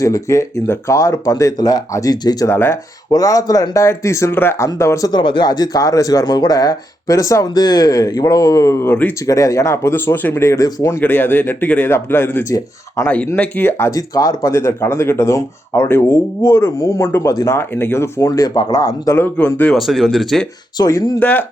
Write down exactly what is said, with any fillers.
இந்த கார் பந்தயத்தில் அஜித் ஜெயிச்சதால ஒரு காலத்தில் ரெண்டாயிரத்தி சில்லற அந்த வருஷத்தில் பார்த்தீங்கன்னா அஜித் கார் ரேஸுக்கு வரும்போது கூட பெருசாக வந்து இவ்வளோ ரீச் கிடையாது. ஏன்னா அப்போ வந்து சோஷியல் மீடியா கிடையாது, ஃபோன் கிடையாது, நெட்டு கிடையாது, அப்படிலாம் இருந்துச்சு. ஆனால் இன்னைக்கு அஜித் கார் பந்தயத்தை கலந்துக்கிட்டதும் அவருடைய ஒவ்வொரு மூவ்மெண்ட்டும் பார்த்தீங்கன்னா இன்னைக்கு வந்து ஃபோன்லேயே பார்க்கலாம். அந்த அளவுக்கு வந்து வசதி வந்துருச்சு. ஸோ இந்த